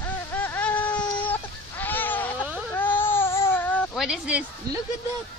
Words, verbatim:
What is this? Look at that.